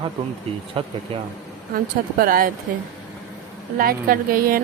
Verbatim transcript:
हाँ तुम थी छत पे क्या? हम छत पर आए थे, लाइट कट गई है।